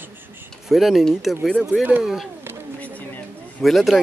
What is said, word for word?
Fuera, nenita, fuera, fuera. Vuela tranquila.